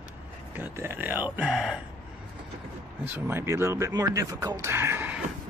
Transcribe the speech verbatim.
Got that out. This one might be a little bit more difficult.